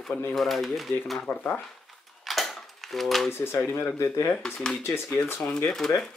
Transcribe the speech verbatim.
Open नहीं हो रहा है, ये देखना पड़ता। तो इसे साइड में रख देते हैं। इसके नीचे स्केल्स होंगे पूरे,